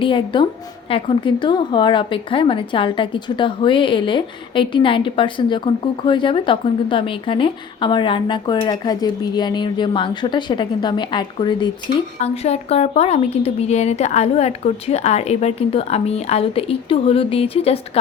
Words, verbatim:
একদম এখন কিন্তু হওয়ার অপেক্ষায়, মানে চালটা কিছুটা হয়ে এলে এইটি নাইনটি পার্সেন্ট যখন কুক হয়ে যাবে তখন কিন্তু আমি এখানে আমার রান্না করে রাখা যে বিরিয়ানির যে মাংসটা সেটা কিন্তু আমি অ্যাড করে দিচ্ছি। মাংস অ্যাড করার পর আমি কিন্তু বিরিয়ানিতে আলু অ্যাড করছি, আর এবার কিন্তু আমি আলুতে একটু হলুদ দিয়েছি জাস্ট